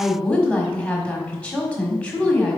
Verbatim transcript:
I would like to have Doctor Chilton, truly I